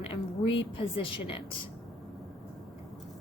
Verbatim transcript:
and reposition it.